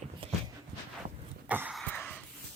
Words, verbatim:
(no speech)